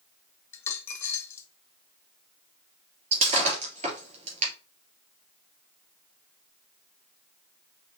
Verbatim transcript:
(no speech)